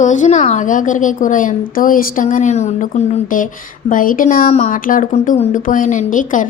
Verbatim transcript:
రోజున ఆగాకరకాయ కూర ఎంతో ఇష్టంగా నేను వండుకుంటుంటే బయటన మాట్లాడుకుంటూ ఉండిపోయానండి. కర్రీ